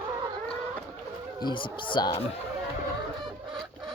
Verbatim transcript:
ยี่สิบสาม